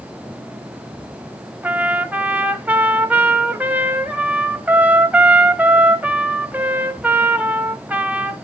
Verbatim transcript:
(no speech)